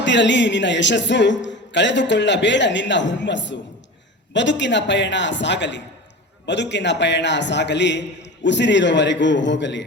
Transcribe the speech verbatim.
ಇರಲಿ ನಿನ್ನ ಯಶಸ್ಸು, ಕಳೆದುಕೊಳ್ಳಬೇಡ ನಿನ್ನ ಹುಮ್ಮಸ್ಸು. ಬದುಕಿನ ಪಯಣ ಸಾಗಲಿ, ಬದುಕಿನ ಪಯಣ ಸಾಗಲಿ, ಉಸಿರಿರುವವರೆಗೂ ಹೋಗಲಿ.